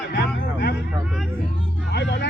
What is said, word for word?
ไปก่อนเลย